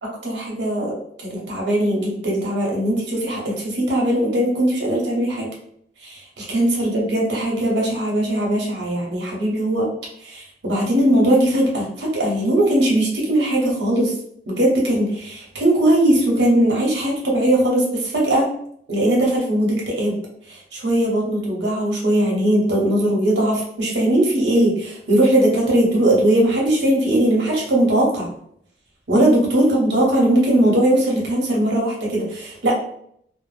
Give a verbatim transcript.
أكتر حاجة كانت تعباني جدًا، تعبة إن أنتِ تشوفي ح تشوفيه تعبان قدامِك وأنتِ مش قادرة تعملي حاجة. الكانسر ده بجد حاجة بشعة، بشعة، بشعة يعني يا حبيبي هو وبعدين الموضوع جه فجأة، فجأة يعني هو ما كانش بيشتكي من حاجة خالص، بجد كان كان كويس وكان عايش حياته طبيعية خالص، بس فجأة لقيناه دخل في مود اكتئاب، شوية بطنه توجعه وشوية عينيه ض نظره يضعف، مش فاهمين في إيه، يروح لدكاترة يدّوا له أدوية، ما حدش فاهم في إيه، لإن ما حدش كان متوقع، ولا دكتور كان متوقع إن ممكن الموضوع يوصل لكانسر مرة واحدة كده، لأ